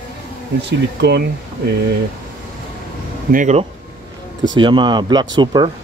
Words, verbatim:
un silicón eh, negro que se llama Black Super.